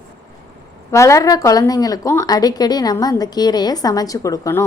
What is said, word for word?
வளர்கிற குழந்தைங்களுக்கும் அடிக்கடி நம்ம அந்த கீரையை சமைச்சு கொடுக்கணும்.